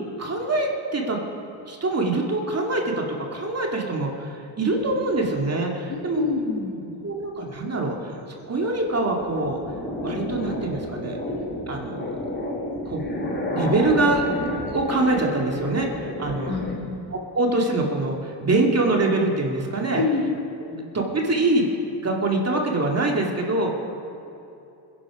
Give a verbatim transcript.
考えてた人もいると考えてたとか、考えた人もいると思うんですよね。でも、こうなんかなんだろう、そこよりかはこう、割となんていうんですかね、あの、こう、レベルがを考えちゃったんですよね。あの、はい。学校としてのこの勉強のレベルっていうんですかね。うん。特別いい学校に行ったわけではないですけど